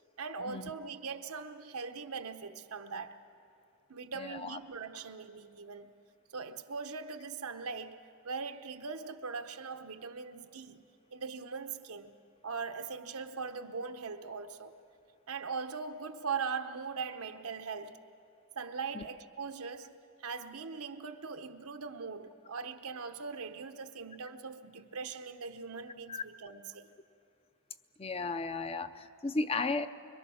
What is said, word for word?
And also we get some healthy benefits from that. Vitamin D Yeah. production will be given. So exposure to the sunlight where it triggers the production of vitamins D in the human skin are essential for the bone health also, and also good for our mood and mental health. Sunlight exposures has been linked to improve the mood, or it can also reduce the symptoms of depression in the human beings, we can say. Yeah, yeah, yeah. So see, I